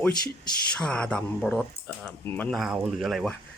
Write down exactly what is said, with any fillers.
โอ้ยชาดำรสมะนาวหรืออะไรวะ